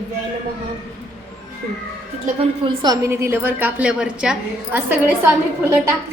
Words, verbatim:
तिथलं पण फुल स्वामीने दिलं बरं का आपल्यावरच्या. आज सगळे स्वामी फुलं टाक